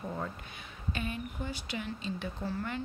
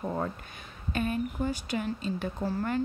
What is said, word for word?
thought and question in the comment